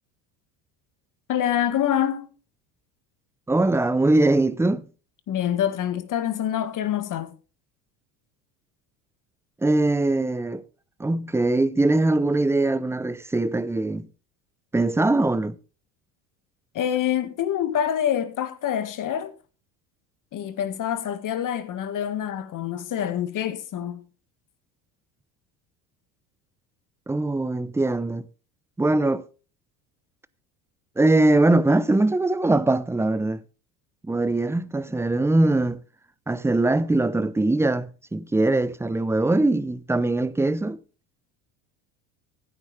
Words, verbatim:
Hola, ¿cómo va? Hola, muy bien. ¿Y tú? Bien, todo tranqui. Estaba pensando qué almorzar. Eh, ok, ¿tienes alguna idea, alguna receta que pensada o no? Eh, tengo un par de pasta de ayer y pensaba saltearla y ponerle onda con, no sé, algún queso. Oh, entiendo. Bueno, eh, bueno, puedes hacer muchas cosas con la pasta, la verdad. Podrías hasta hacer un- hacerla estilo tortilla, si quieres, echarle huevo y también el queso.